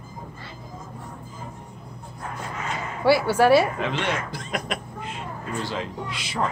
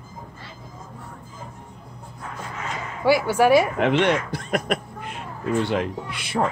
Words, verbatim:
Wait, was that it? That was it. It was a shark.